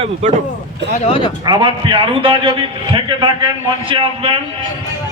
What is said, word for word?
আবার পিয়ারুদা যদি থেকে থাকেন মঞ্চে আসবেন।